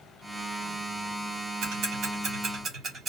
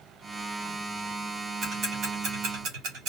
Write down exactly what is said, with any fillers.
(no speech)